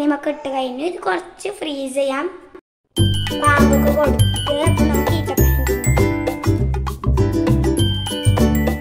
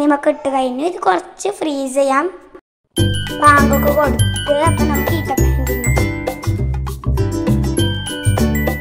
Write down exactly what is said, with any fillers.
ഒക്കെ ഇട്ട് കഴിഞ്ഞു. ഇത് കുറച്ച് ഫ്രീസ് ചെയ്യാം. പാമ്പൊക്കെ കൊടുത്ത് അപ്പം നമുക്ക് ഈത്തപ്പഴം തിന്നാം.